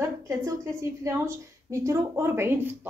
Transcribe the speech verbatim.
ثلاثة وثلاثين في العنج، متر وأربعين في الطول.